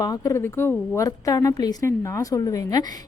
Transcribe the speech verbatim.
பார்க்குறதுக்கு ஒர்த்தான பிளேஸ்னு நான் சொல்லுவேங்க.